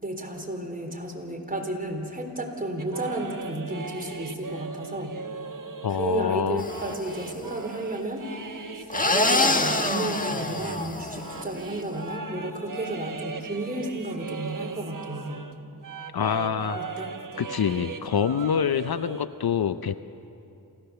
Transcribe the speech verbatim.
내 자손의 자손에까지는 살짝 좀 모자란 듯한 느낌이 들 수도 있을 것 같아서 그 어, 아이들까지 이제 생각을 하려면 부모한다거나 주식 투자를 한다거나 뭔가 그렇게 해서 나한테 굴릴 생각을 좀 할 것 같아요. 아, 어때? 그치. 건물 사는 것도